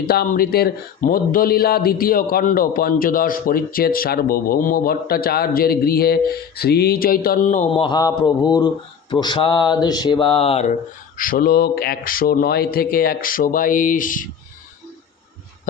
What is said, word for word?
গীতামৃতের মধ্যলীলা দ্বিতীয় খণ্ড পঞ্চদশ পরিচ্ছেদ সার্বভৌম ভট্টাচার্যের গৃহে শ্রী চৈতন্য মহাপ্রভুর প্রসাদ সেবার শ্লোক একশো নয় থেকে একশো বাইশ।